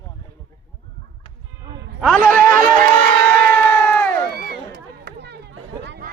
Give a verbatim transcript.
आलो रे आलो रे